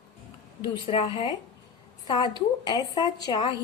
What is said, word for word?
दूसरा है साधु ऐसा चाहिए